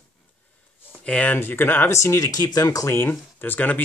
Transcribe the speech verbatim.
And you're going to obviously need to keep them clean. There's going to be